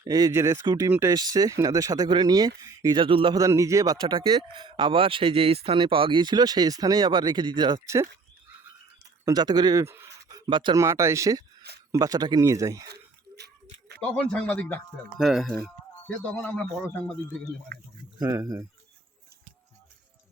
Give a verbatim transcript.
এই যে রেস্কিউ টিমটা এসছে এনাদের সাথে করে নিয়ে ইজাজুল্লাহ প্রধান নিজে বাচ্চাটাকে আবার সেই যে স্থানে পাওয়া গিয়েছিল সেই স্থানেই আবার রেখে দিতে যাচ্ছে, যাতে করে বাচ্চার মাটা এসে বাচ্চাটাকে নিয়ে যায়। তখন সাংবাদিক ডাকতে হবে। হ্যাঁ হ্যাঁ, তখন আমরা বড় সাংবাদিক দেখে নেব। হ্যাঁ হ্যাঁ।